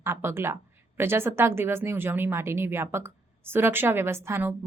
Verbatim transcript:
આ પગલાં પ્રજાસત્તાક દિવસની ઉજવણી માટેની વ્યાપક સુરક્ષા વ્યવસ્થાનો